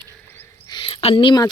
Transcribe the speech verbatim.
అన్నీ మా